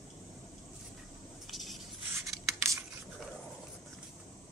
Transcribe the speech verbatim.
(no speech)